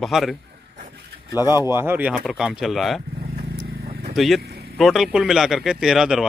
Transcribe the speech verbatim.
बाहर लगा हुआ है और यहाँ पर काम चल रहा है। तो ये टोटल कुल मिलाकर के तेरह दरवाजे